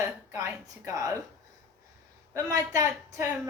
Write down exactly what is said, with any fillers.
going to go. But my dad turned